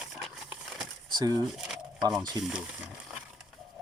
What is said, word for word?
ซื้อมาลองชิมดูนะ